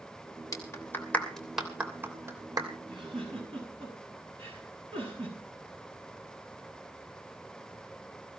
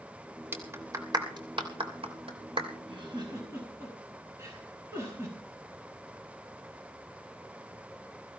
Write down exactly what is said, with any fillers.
(no speech)